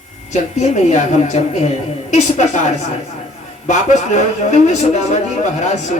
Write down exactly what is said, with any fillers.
चलती है मैया, हम चलते हैं। इस प्रकार से वापस लौटते हुए सुदामा जी महाराज से